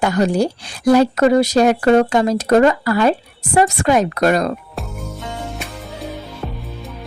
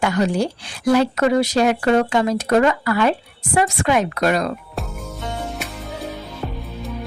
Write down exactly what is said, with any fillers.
তাহলে লাইক করো, শেয়ার করো, কমেন্ট করো আর সাবস্ক্রাইব করো।